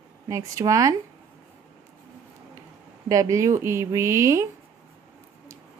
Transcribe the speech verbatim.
Next one, W E V